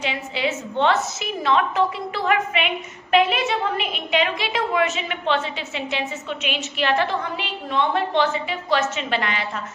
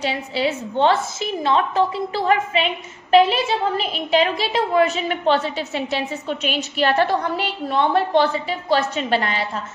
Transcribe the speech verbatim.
Sentence is was she not talking to her friend। पहले जब हमने इंटेरोगेटिव वर्जन में पॉजिटिव सेंटेंसेस को चेंज किया था तो हमने एक नॉर्मल पॉजिटिव क्वेश्चन बनाया था।